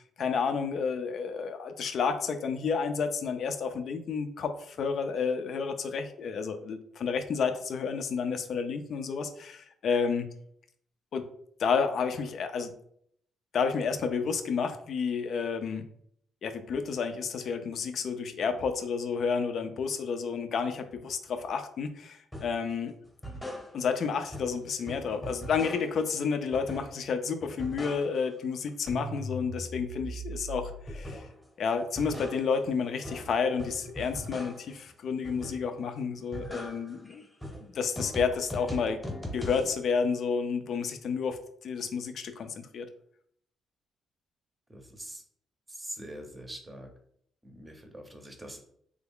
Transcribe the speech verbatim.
keine Ahnung, äh, das Schlagzeug dann hier einsetzen, dann erst auf dem linken Kopfhörer äh, Hörer zur rech äh, also von der rechten Seite zu hören ist und dann erst von der linken und sowas. Ähm, und da habe ich mich e also, da habe ich mir erst mal bewusst gemacht, wie, ähm ja, wie blöd das eigentlich ist, dass wir halt Musik so durch AirPods oder so hören oder im Bus oder so und gar nicht halt bewusst drauf achten. Ähm, und seitdem achte ich da so ein bisschen mehr drauf. Also lange Rede, kurzer Sinn, die Leute machen sich halt super viel Mühe, äh, die Musik zu machen, so, und deswegen finde ich, ist auch, ja, zumindest bei den Leuten, die man richtig feiert und die es ernst meinen und tiefgründige Musik auch machen, so, ähm, dass das wert ist, auch mal gehört zu werden, so, und wo man sich dann nur auf die, das Musikstück konzentriert. Das ist sehr, sehr stark. Mir fällt auf, dass ich das